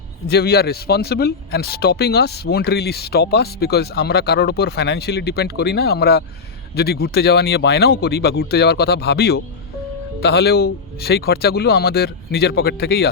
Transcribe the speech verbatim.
যে we are responsible and stopping us won't really stop us, because আমরা কারোর ওপর ফাইন্যান্সিয়ালি ডিপেন্ড করি না। আমরা যদি ঘুরতে যাওয়া নিয়ে বায়নাও করি বা ঘুরতে যাওয়ার কথা ভাবিও, তাহলেও সেই খরচাগুলো আমাদের নিজের পকেট থেকেই